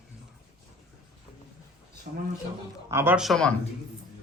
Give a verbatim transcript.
আবার সমান।